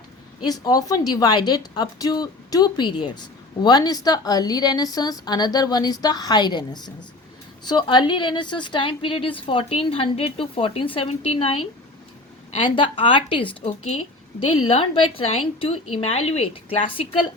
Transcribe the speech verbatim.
is often divided up to two periods. One is the early Renaissance, another one is the High Renaissance. So early Renaissance time period is fourteen hundred to fourteen seventy-nine, and the artists, okay, they learned by trying to evaluate classical